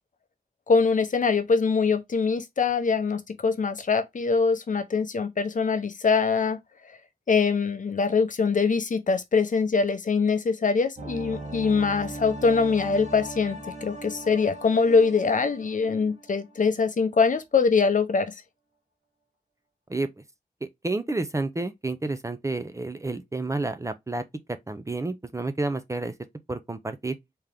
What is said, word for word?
Con un escenario, pues, muy optimista, diagnósticos más rápidos, una atención personalizada, em, la reducción de visitas presenciales e innecesarias y y más autonomía del paciente. Creo que sería como lo ideal y entre tres a cinco años podría lograrse. Oye, pues, qué qué interesante, qué interesante el el tema, la la plática también, y pues no me queda más que agradecerte por compartir